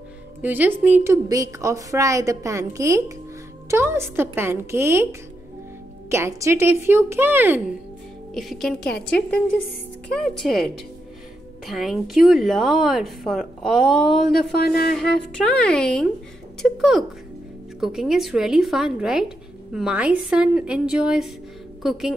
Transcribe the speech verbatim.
You just need to bake or fry the pancake. Toss the pancake. Catch it if you can. If you can catch it, then just catch it. Thank you, Lord, for all the fun I have trying to cook. Cooking is really fun, right? My son enjoys cooking